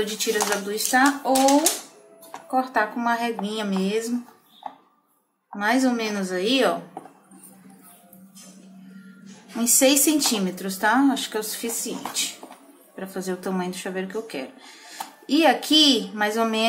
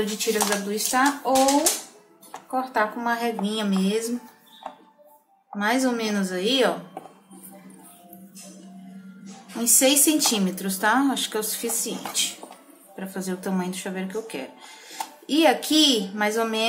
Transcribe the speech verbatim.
de tiras da Blue Star ou cortar com uma reguinha mesmo. Mais ou menos aí, ó. Uns seis centímetros, tá? Acho que é o suficiente pra fazer o tamanho do chaveiro que eu quero. E aqui, mais ou menos...